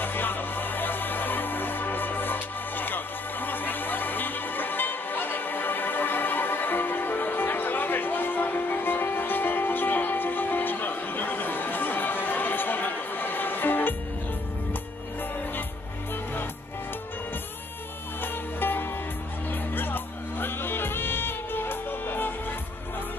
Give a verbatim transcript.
(no speech)